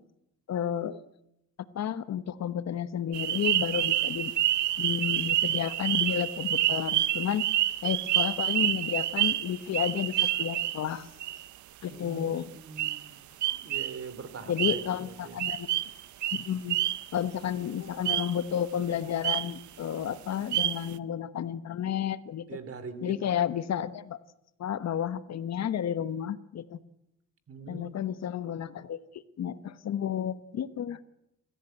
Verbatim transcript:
Eee, apa, untuk komputernya sendiri baru bisa di di disediakan di lab komputer. Cuman kayak sekolah paling menyediakan wifi aja di setiap kelas, gitu. Iya iya, bertahap Jadi lah itu kalau berarti ya. misalkan memang mhm, kalau misalkan misalkan memang butuh pembelajaran, eee, apa, dengan menggunakan internet begitu, Kayak daring jadi gitu. kayak bisa aja Mbak, siswa bawa ha pe-nya dari rumah gitu, dan mereka Mmm. bisa menggunakan wifi-nya tersebut, gitu.